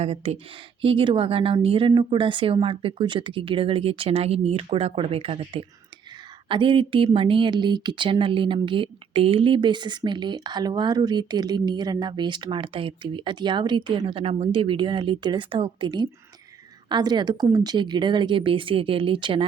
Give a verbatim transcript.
ಆಗುತ್ತೆ. ಹೀಗಿರುವಾಗ ನಾವು ನೀರನ್ನು ಕೂಡ ಸೇವ್ ಮಾಡಬೇಕು, ಜೊತೆಗೆ ಗಿಡಗಳಿಗೆ ಚೆನ್ನಾಗಿ ನೀರು ಕೂಡ ಕೊಡಬೇಕಾಗತ್ತೆ. ಅದೇ ರೀತಿ ಮನೆಯಲ್ಲಿ ಕಿಚನ್ನಲ್ಲಿ ನಮಗೆ ಡೈಲಿ ಬೇಸಿಸ್ ಮೇಲೆ ಹಲವಾರು ರೀತಿಯಲ್ಲಿ ನೀರನ್ನು ವೇಸ್ಟ್ ಮಾಡ್ತಾ ಇರ್ತೀವಿ. ಅದು ಯಾವ ರೀತಿ ಅನ್ನೋದನ್ನು ಮುಂದೆ ವಿಡಿಯೋನಲ್ಲಿ ತಿಳಿಸ್ತಾ ಹೋಗ್ತೀನಿ. ಆದರೆ ಅದಕ್ಕೂ ಮುಂಚೆ ಗಿಡಗಳಿಗೆ ಬೇಸಿಗೆಯಲ್ಲಿ ಚೆನ್ನಾಗಿ